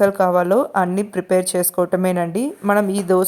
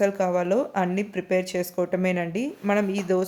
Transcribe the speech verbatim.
కావాలో అన్నీ ప్రిపేర్ చేసుకోవటమేనండి. మనం ఈ దోశ